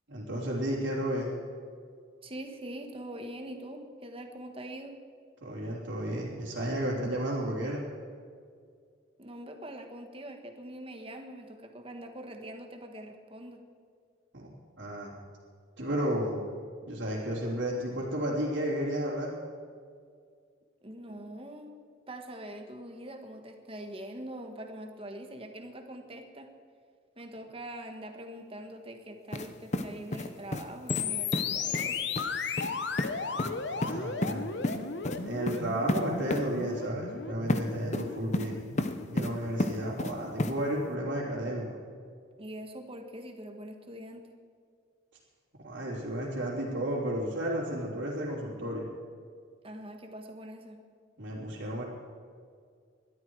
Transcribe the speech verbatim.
Entonces, di que todo bien, Sí, sí, todo bien. ¿Y tú? ¿Qué tal? ¿Cómo te ha ido? todo bien, todo bien. Esa año que me estás llamando, ¿por qué era? No, hombre, para hablar contigo, es que tú ni me llamas, me toca co- andar correteándote para que respondas. No. Ah, sí, pero yo sabes que yo siempre estoy puesto para ti, ¿qué querías hablar? No, para saber de tu vida, cómo te está yendo, para que me actualices, ya que nunca contestas, me toca andar preguntándote qué tal te está yendo en el trabajo, en la universidad y eso. Ah, bueno. En el trabajo me está yendo bien, ¿sabes? Simplemente me está yendo full bien. Y en la universidad, joder, tengo varios problemas académicos. ¿Y eso por qué? Si tú eres buen estudiante. Joder, yo soy buen estudiante y todo, pero tú sabes la asignatura esa de consultorio. Ajá, ¿qué pasó con esa? Me pusieron